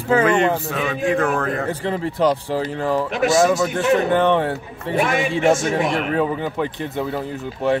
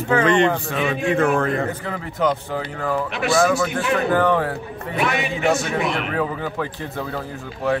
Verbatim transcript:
believe, so it's either or, yeah. It's going to be tough. So, you know, we're out of our district now, and things are going to heat up. They're going to get real. We're going to play kids that we don't usually play.